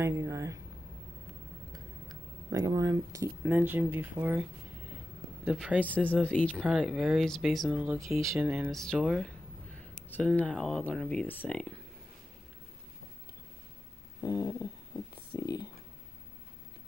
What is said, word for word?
ninety-nine. Like I'm gonna keep mentioned before, the prices of each product varies based on the location and the store, so they're not all gonna be the same. Uh, let's see.